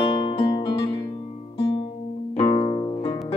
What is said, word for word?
(no speech)